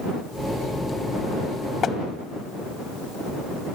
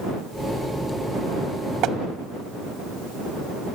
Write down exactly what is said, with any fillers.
(no speech)